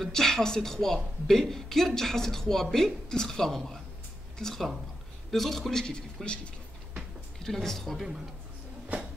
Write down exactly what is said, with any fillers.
رجعها سي ثلاثة بي، كي رجعها سي ثلاثة بي تلصق في لا ممبران، تلصق في لا ممبران. لي زوطخ كلش كيف كيف كلش كيف كيف كي تولي عندي سي ثلاثة بي ومن بعد